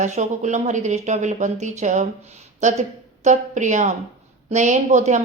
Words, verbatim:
शोककुलं हरिदृष्टा विलपन्ति च तत् तत्प्रियां नयेन बोध्यां